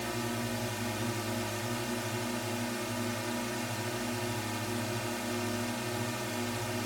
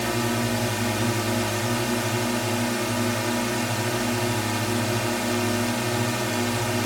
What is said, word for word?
(no speech)